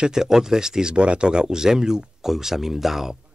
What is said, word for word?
ćete odvesti zbora toga u zemlju koju sam im dao.